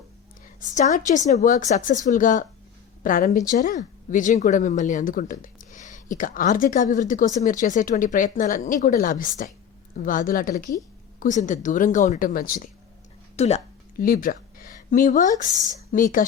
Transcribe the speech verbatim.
Start చేసిన work సక్సెస్ఫుల్గా ప్రారంభించారా, విజయం కూడా మిమ్మల్ని అందుకుంటుంది. ఇక ఆర్థిక అభివృద్ధి కోసం మీరు చేసేటువంటి ప్రయత్నాలన్నీ కూడా లాభిస్తాయి. వాదులాటలకి కూసింత దూరంగా ఉండటం మంచిది. తుల, లిబ్రా, మీ వర్క్స్ మీ